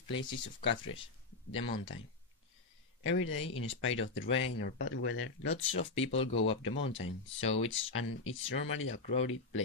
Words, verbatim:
Places of Cáceres, the mountain. Every day, in spite of the rain or bad weather, lots of people go up the mountain, so it's an it's normally a crowded place.